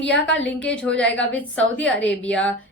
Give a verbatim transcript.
India का linkage हो जाएगा विद सऊदी अरेबिया।